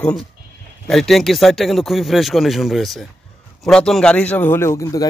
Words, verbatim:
গাড়ি ট্যাঙ্কির সাইডটা কিন্তু খুবই ফ্রেশ কন্ডিশন রয়েছে, পুরাতন গাড়ি হিসাবে হলেও কিন্তু